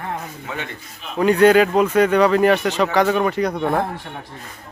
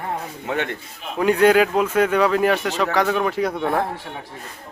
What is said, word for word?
উনি যে রেট বলছে যেভাবে নিয়ে আসছে সব কাজকর্ম ঠিক আছে তো না? ইনশাআল্লাহ ঠিক আছে।